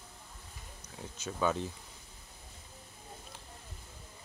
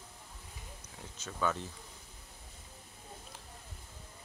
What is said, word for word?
হচ্ছে বাড়ি।